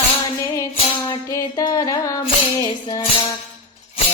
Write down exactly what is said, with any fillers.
ને કાંઠે તારા બેસણા